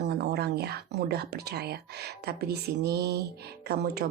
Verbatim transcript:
dengan orang ya, mudah percaya. Tapi di sini kamu coba